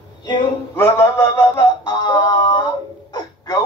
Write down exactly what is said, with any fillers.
You la la la la la. Ah.